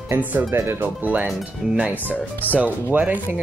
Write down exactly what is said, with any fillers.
and so that it'll blend nicer. So what I think